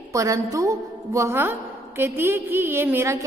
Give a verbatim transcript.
परंतु वह कहती है कि ये मेरा